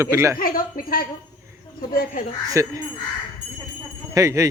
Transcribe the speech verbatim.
ପିଲା ଖାଇଦ ମିଠା ଖାଇଦ ସବୁ ଖାଇଦ ସେ ହେଇ ହେଇ